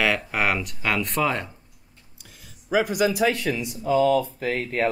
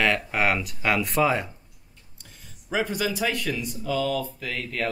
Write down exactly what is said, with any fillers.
air and, and fire. Representations of the, the